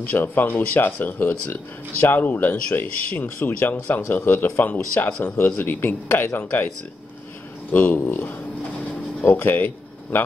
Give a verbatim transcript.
者放入下层盒子，加入冷水，迅速将上层盒子放入下层盒子里，并盖上盖子。呃 ，OK。